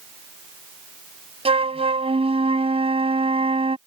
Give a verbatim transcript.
(no speech)